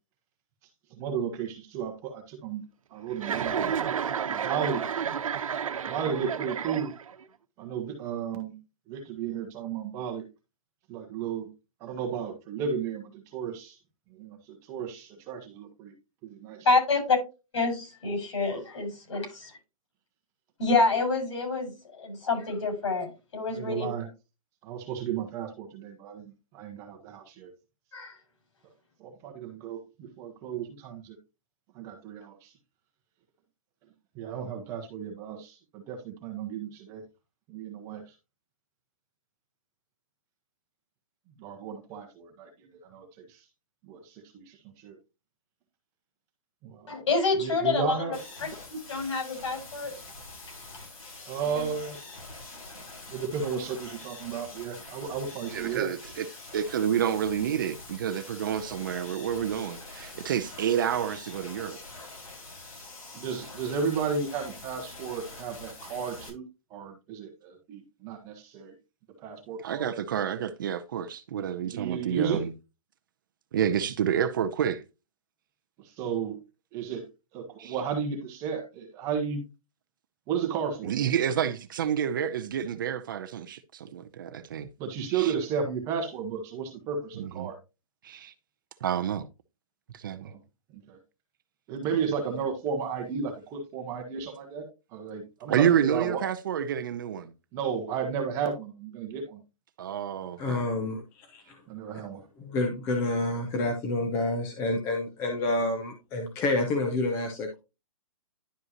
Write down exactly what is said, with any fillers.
some other locations too. I put I took them. I rode them. Bali, Bali looked pretty cool. I know um, Victor being here talking about Bali, like a little. I don't know about for living there, but the tourist, you know, the tourist attractions look pretty pretty nice. I think that yes, you should. It's it's. Yeah, it was it was something different. It was really. Lie. I was supposed to get my passport today, but I didn't. I ain't got out of the house yet. So I'm probably gonna go before I close. What time is it? I got three hours. Yeah, I don't have a passport yet, but I was but definitely planning on getting it today. Me and the wife. Or go and apply for it. I get it. I know it takes what six weeks or some shit. Wow. Is it true that a lot of Americans don't have a passport? Uh, it depends on what circles you're talking about. Yeah, I, w- I would probably say yeah, because it, it, it, because we don't really need it. Because if we're going somewhere, where, where are we going? It takes eight hours to go to Europe. Does Does everybody have a passport have that card too, or is it uh, not necessary? The passport card? I got the card. I got yeah, of course. Whatever you talking about the um, yeah, it gets you through the airport quick. So is it? Uh, well, how do you get the stamp? How do you? What is the card for? You get, it's like something get ver- is getting verified or some shit, something like that. I think. But you still get a stamp on your passport book. So what's the purpose of the card? I don't know exactly. Oh, okay. Maybe it's like another form of I D, like a quick form of I D or something like that. I was like, I'm Are you renewing your passport or getting a new one? No, I never had one. I'm gonna get one. Oh. Um. I never had one. Good. Good. Uh. Good afternoon, guys. And and and um and Kay, I think that was you that asked that